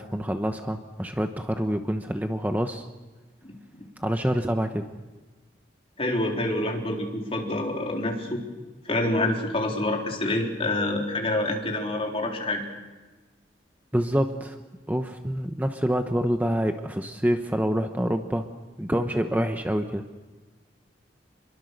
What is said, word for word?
يكون خلصها، مشروع التخرج يكون سلمه خلاص على شهر سبعة كده. حلو حلو، الواحد برضه يكون فضى نفسه فعلا وعارف يخلص اللي وراه، بحس بايه آه حاجه روقان كده، ما ما وراكش حاجه. بالظبط. وفي نفس الوقت برضو ده هيبقى في الصيف، فلو رحت أوروبا الجو مش هيبقى وحش أوي كده.